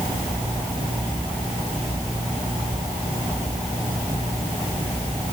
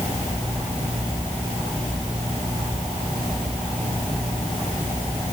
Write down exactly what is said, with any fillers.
(no speech)